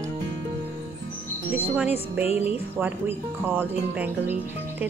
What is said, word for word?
This one is bay leaf, what we call in Bengali